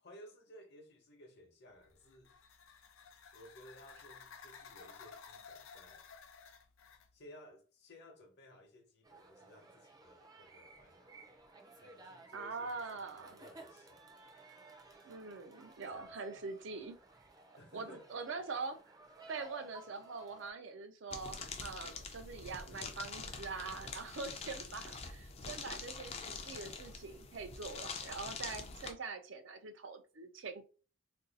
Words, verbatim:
环游世界也许是一个选项啊，可是我觉得要先先去有一些基本在，先要先要准备好一些基本，就是让自己的那个啊，嗯，有很实际。我我那时候被问的时候，我好像也是说，嗯，就是一样买房子啊，然后先把先把这些实际的事情可以做完，然后再剩下的钱拿去投资，钱